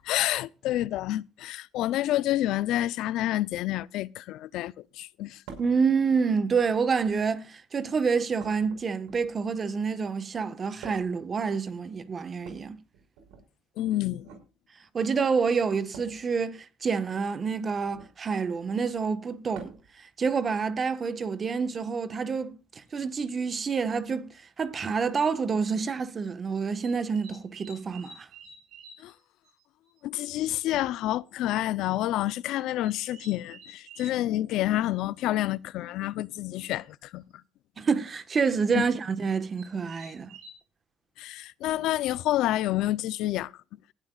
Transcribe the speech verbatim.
对的，我那时候就喜欢在沙滩上捡点儿贝壳儿带回去。嗯，对，我感觉就特别喜欢捡贝壳或者是那种小的海螺还是什么也玩意儿一样。嗯，我记得我有一次去捡了那个海螺嘛，那时候不懂，结果把它带回酒店之后，它就就是寄居蟹，它就它爬的到处都是，吓死人了！我现在想想头皮都发麻。寄居蟹好可爱的，我老是看那种视频，就是你给它很多漂亮的壳儿，它会自己选个壳儿。确实这样想起来挺可爱的。那那你后来有没有继续养？